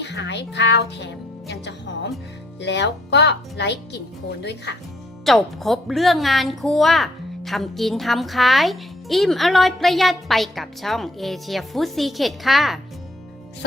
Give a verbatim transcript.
หายคาวแถมยังจะหอมแล้วก็ไร้กลิ่นโคลนด้วยค่ะจบครบเรื่องงานครัวทำกินทำขายอิ่มอร่อยประหยัดไปกับช่องเอเชียฟู้ดซีเคร็ตค่ะ